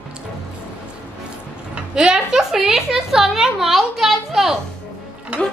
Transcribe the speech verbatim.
Este frisch ist von mir Maul, also.